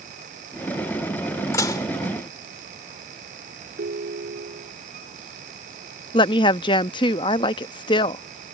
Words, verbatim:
Let me have Gem too. I like it still.